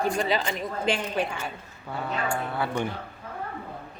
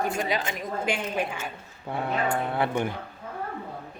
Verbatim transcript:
กินหมดแล้วอันนี้แบ่งไปทานปลาดเบิ่งนี่